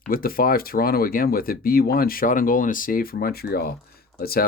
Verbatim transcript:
With the five, Toronto again with it. B one, shot on goal and a save for Montreal. Let's have